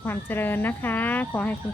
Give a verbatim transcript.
ความเจริญนะคะขอให้คุณ